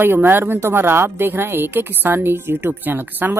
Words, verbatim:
मार बिन तो हमारा आप देख रहे हैं एक एक किसान यूट्यूब चैनल किसान भाई।